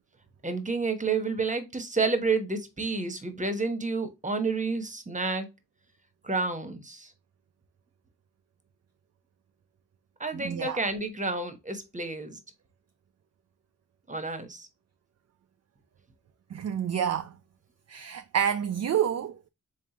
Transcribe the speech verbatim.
And King Ekle will be like, to celebrate this peace, we present you honorary snack crowns. I think a Yeah. candy crown is placed on us. Yeah. And you